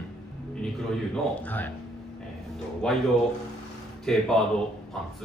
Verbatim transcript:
ユニクロ ユー の、はい、えー、とワイドテーパードパンツ